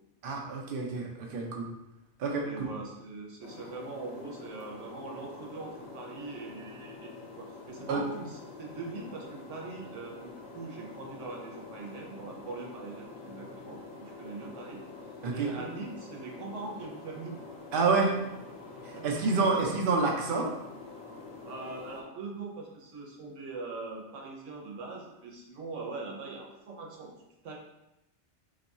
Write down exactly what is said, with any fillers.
Ah, OK, OK, OK, cool. OK, Et voilà, cool. c'est c'est c'est vraiment, en gros, c'est euh, vraiment l'entre-deux entre Paris et, et tout, quoi. Et c'est vraiment une Heu cité de ville parce que Paris, euh, pour le coup, j'ai grandi dans la région parisienne, dans la banlieue parisienne, plus exactement. Je connais bien Paris. Et à OK. Lille, c'est mes grands-parents qui habitent à Lille. Ah ouais? Est-ce qu'ils ont est-ce qu'ils ont l'accent? Euh, alors eux non parce que ce sont des euh, Parisiens de base, mais sinon euh, ouais là-bas il y a un fort accent. Tu, tu